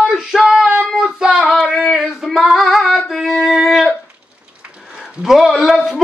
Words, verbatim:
शाम सहर इस्मादी बोलस